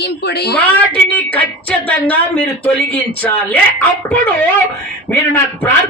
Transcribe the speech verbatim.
వాటిని ఖచ్చితంగా మీరు తొలగించాలి. అప్పుడు మీరు నాకు ప్రార్థన